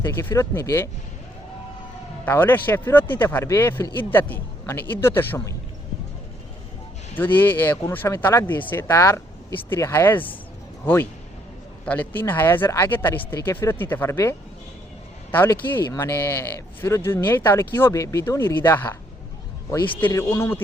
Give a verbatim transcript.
থেকে ফেরত নেবে তাহলে সে ফেরত নিতে পারবে ফিল ইদ্দাতি, মানে ইদ্যতের সময়। যদি কোনো স্বামী তালাক দিয়েছে, তার স্ত্রী হায়েজ হই, তাহলে তিন হায়াজের আগে তার স্ত্রীকে ফেরত নিতে পারবে। তাহলে কি মানে ফেরত যদি নেই তাহলে কি হবে? বিদুনি রিদাহা, ওই স্ত্রীর অনুমতি